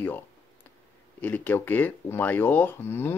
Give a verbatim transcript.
Ó. Ele quer o quê? O maior número